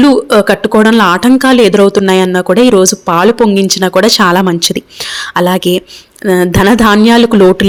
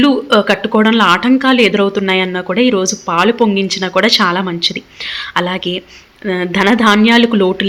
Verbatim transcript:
కట్టుకోవడంలో ఆటంకాలు ఎదురవుతున్నాయన్నా కూడా ఈరోజు పాలు పొంగించినా కూడా చాలా మంచిది. అలాగే ధనధాన్యాలకు లోటు